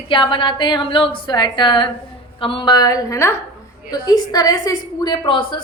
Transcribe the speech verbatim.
क्या बनाते हैं हम लोग, स्वेटर, कंबल, है ना। तो इस तरह से इस पूरे प्रोसेस